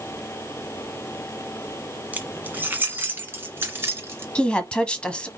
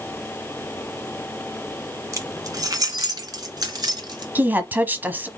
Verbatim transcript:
He had touched us